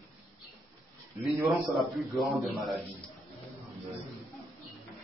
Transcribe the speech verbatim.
L'ignorance est la plus grande des maladies.